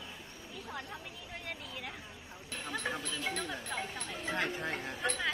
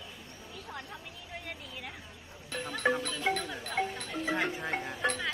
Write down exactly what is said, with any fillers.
มีสอนทำไม่นี่ด้วยจะดีนะทำทำไปเต็มที่เลยใช่ใช่ฮะ